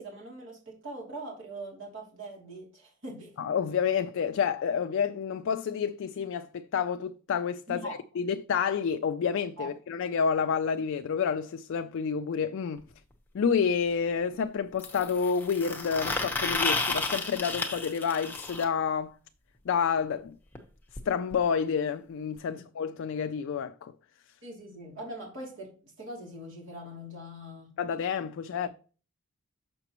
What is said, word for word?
ma non me lo aspettavo proprio da Puff Daddy. Cioè, Ah, ovviamente, cioè, eh, ovviamente non posso dirti sì, mi aspettavo tutta questa serie no, di dettagli, ovviamente, eh, perché non è che ho la palla di vetro, però allo stesso tempo ti dico pure, "Mm, lui è sempre un po' stato weird, non so come dirti, mi ha sempre dato un po' delle vibes da, da- da stramboide, in senso molto negativo, ecco. sì, sì, sì. Vabbè, ma poi queste cose si vociferavano già. Ma da tempo, certo.